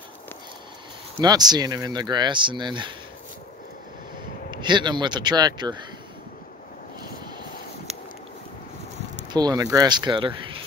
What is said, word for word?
not seeing them in the grass and then hitting them with a tractor, pulling a grass cutter.